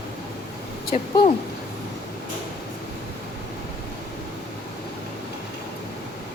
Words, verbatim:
చెప్పు.